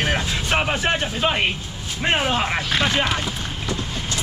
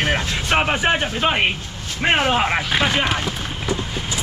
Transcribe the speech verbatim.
三百三十十八亿，没有的话来，大家。